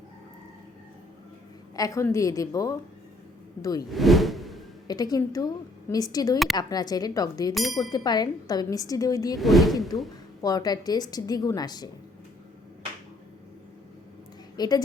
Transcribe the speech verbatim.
এখন দিয়ে দেব দই। এটা কিন্তু মিষ্টি দই, আপনারা চাইলে টক দই দিয়ে করতে পারেন, তবে মিষ্টি দই দিয়ে করলে কিন্তু পরোটার টেস্ট দ্বিগুণ আসে। এটা